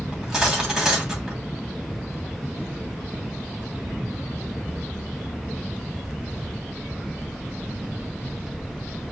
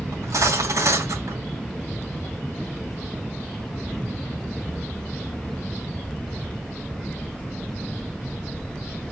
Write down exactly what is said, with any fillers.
(no speech)